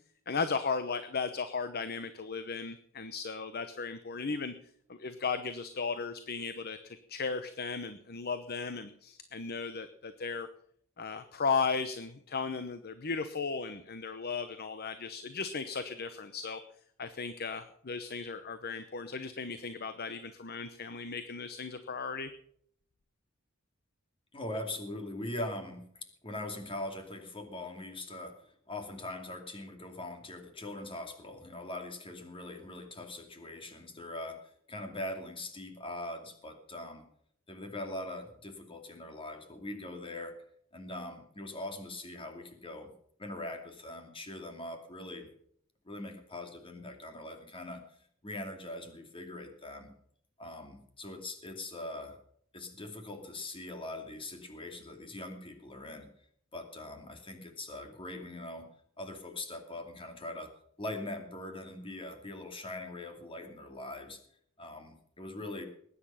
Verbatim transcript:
And that's a hard that's a hard dynamic to live in, and so that's very important. And even if God gives us daughters, being able to, to cherish them and, and love them and and know that that they're uh, prized, and telling them that they're beautiful and, and they're loved and all that, just it just makes such a difference. So I think uh, those things are, are very important. So it just made me think about that, even for my own family, making those things a priority. Oh, absolutely. We um when I was in college, I played football, and we used to oftentimes our team would go volunteer at the children's hospital. You know, a lot of these kids are in really, really tough situations. They're uh, kind of battling steep odds, but um, they've, they've got a lot of difficulty in their lives. But we'd go there, and um, it was awesome to see how we could go interact with them, cheer them up, really, really make a positive impact on their life, and kind of re-energize and revigorate them. Um, so it's it's uh, it's difficult to see a lot of these situations that these young people are in. But um, I think it's uh, great when, you know, other folks step up and kind of try to lighten that burden and be a be a little shining ray of light in their lives. Um, it was really